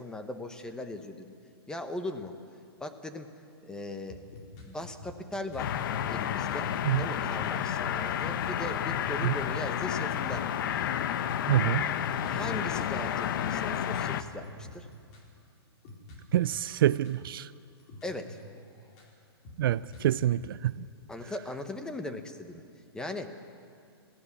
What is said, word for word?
Onlar da boş şeyler yazıyor dedim. Ya olur mu? Bak dedim ee, bas kapital var elimizde. Değil mi? Bir de Victor Hugo'nun yazdığı Sefiller. Hı hı. Hangisi daha çok insan sosyalist yapmıştır? Sefiller. Evet. Evet, kesinlikle. Anlat anlatabildim mi demek istediğimi? Yani